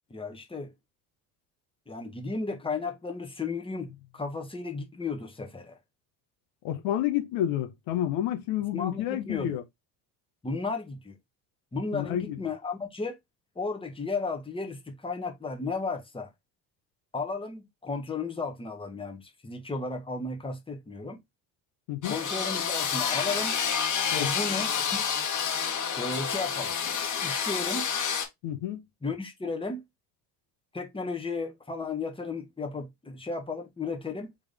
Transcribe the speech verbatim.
Ya işte yani gideyim de kaynaklarını sömüreyim kafasıyla gitmiyordu sefere. Osmanlı gitmiyordu. Tamam ama şimdi Osmanlı bugünküler gitmiyordu. gidiyor. Bunlar gidiyor. Bunlar Bunların gidiyor. gitme amacı oradaki yeraltı, yerüstü kaynaklar ne varsa alalım, kontrolümüz altına alalım. Yani biz fiziki olarak almayı kastetmiyorum. Hı hı. Kontrolümüz altına alalım ve bunu e, şey yapalım. İstiyorum, Hı hı. dönüştürelim, teknolojiye falan yatırım yapıp şey yapalım, üretelim.